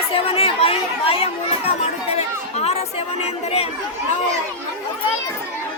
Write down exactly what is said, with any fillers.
ಸೇವನೆ ಬಾಯಿ ಬಾಯಿಯ ಮೂಲಕ ಮಾಡುತ್ತೇವೆ. ಆಹಾರ ಸೇವನೆ ಎಂದರೆ ನಾವು